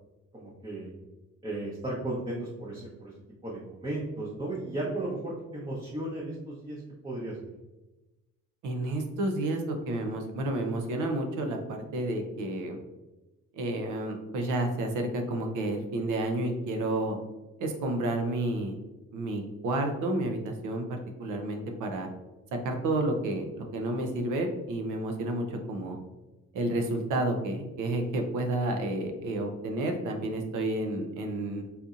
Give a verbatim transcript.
como que eh, estar contentos por ese, por ese tipo de momentos, ¿no? Y algo a lo mejor que te emociona en estos días, ¿qué podría ser? En estos días lo que me emociona, bueno, me emociona mucho la parte de que, em, pues, ya se acerca como que el fin de año y quiero escombrar mi mi cuarto, mi habitación particularmente para sacar todo lo que lo que no me sirve, y me emociona mucho como el resultado que que que pueda, eh eh, obtener. También estoy en en